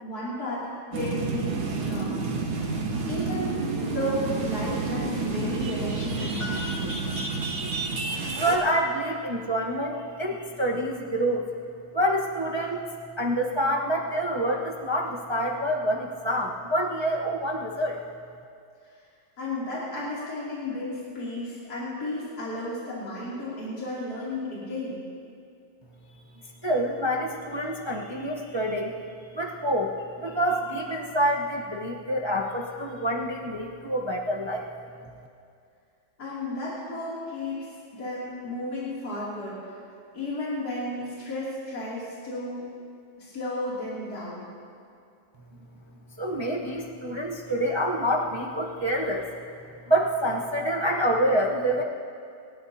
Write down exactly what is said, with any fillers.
one path where we belong. Even though life has many directions. Well, I believe enjoyment in studies grows when students understand that their worth is not decided by one exam, one year, or one result. And that understanding brings peace, and peace allows the mind to enjoy learning again. Still, many students continue studying with hope because deep inside they believe their efforts will one day lead to a better life. And that hope keeps them moving forward even when stress tries to slow them down. So maybe students today are not weak or careless, but sensitive and aware, living